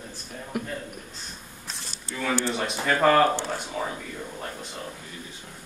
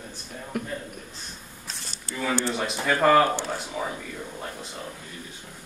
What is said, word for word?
That's We want to do is like some hip hop or like some R and B or like what's up?